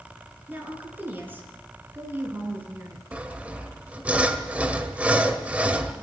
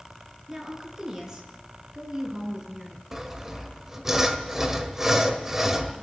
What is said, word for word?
Now, Uncle Phineas, go you home with Mary.